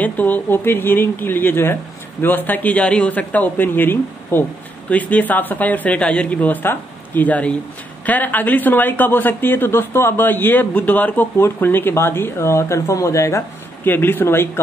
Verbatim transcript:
तो open hearing के लिए जो है व्यवस्था की जा रही, हो सकता है ओपन हियरिंग हो, तो इसलिए साफ सफाई और सैनिटाइजर की व्यवस्था की जा रही है। खैर अगली सुनवाई कब हो सकती है, तो दोस्तों अब ये बुधवार को कोर्ट खुलने के बाद ही कंफर्म हो जाएगा कि अगली सुनवाई कब